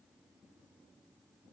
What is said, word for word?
(no speech)